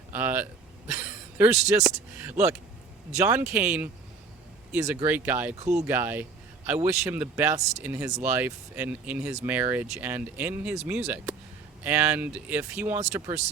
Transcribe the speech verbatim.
Uh, there's just, look, John Cain is a great guy, a cool guy. I wish him the best in his life and in his marriage and in his music. And if he wants to proceed